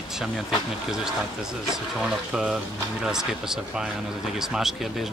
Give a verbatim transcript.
Semmilyen tét mérkőzést, tehát ez, ez, hogyha holnap uh, mire lesz képes a pályán, az egy egész más kérdés.